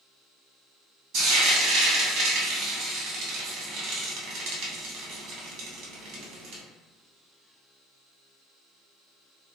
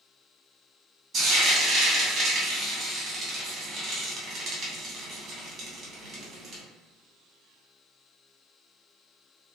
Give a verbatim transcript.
(no speech)